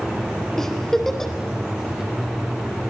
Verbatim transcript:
(no speech)